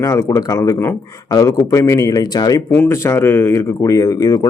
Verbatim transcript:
அது கூட கலந்துக்கணும். அதாவது குப்பை மீன் இலைச்சாறை, பூண்டு சாறு இருக்கக்கூடிய இது கூட